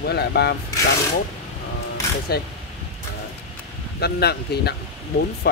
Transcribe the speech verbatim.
với lại ba mươi mốt xê xê. Cân nặng thì nặng bốn